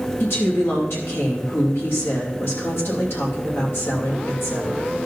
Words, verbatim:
He too belonged to King, who, he said, was constantly talking about selling, et cetera.